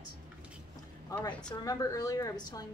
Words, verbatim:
All right, so remember earlier I was telling